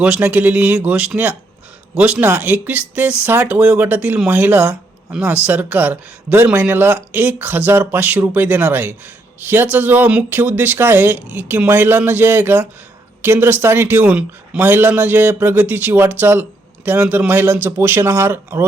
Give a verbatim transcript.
घोषणा केलेली. ही घोषणा घोषणा एकवीस ते साठ वयोगटातील महिलांना सरकार दर महिन्याला एक हजार पाचशे रुपये देणार आहे. ह्याचा जो मुख्य उद्देश काय आहे की महिलांना जे आहे का केंद्रस्थानी ठेवून महिलांना जे प्रगतीची वाटचाल, त्यानंतर महिलांचं पोषण आहार,